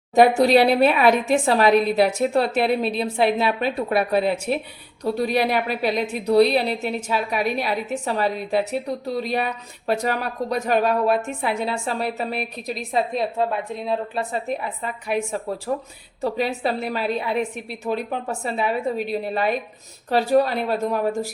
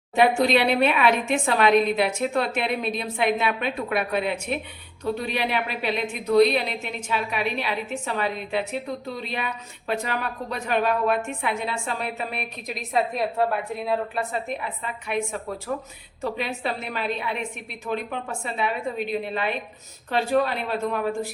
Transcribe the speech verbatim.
બધા તુરિયાને મેં આ રીતે સમારી લીધા છે। તો અત્યારે મીડિયમ સાઇઝના આપણે ટુકડા કર્યા છે। તો તુરિયાને આપણે પહેલેથી ધોઈ અને તેની છાલ કાઢીને આ રીતે સમારી લીધા છે। તો તુરિયા પચવામાં ખૂબ જ હળવા હોવાથી સાંજના સમયે તમે ખીચડી સાથે અથવા બાજરીના રોટલા સાથે આ શાક ખાઈ શકો છો। તો ફ્રેન્ડ્સ, તમને મારી આ રેસીપી થોડી પણ પસંદ આવે તો વિડીયોને લાઈક કરજો અને વધુમાં વધુ